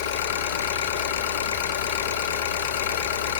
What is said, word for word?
(no speech)